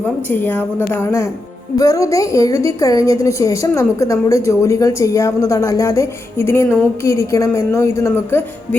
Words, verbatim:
ചെയ്യാവുന്നതാണ്. വെറുതെ എഴുതി കഴിഞ്ഞതിന് ശേഷം നമുക്ക് നമ്മുടെ ജോലികൾ ചെയ്യാവുന്നതാണ്. അല്ലാതെ ഇതിനെ നോക്കിയിരിക്കണമെന്നോ ഇത് നമുക്ക്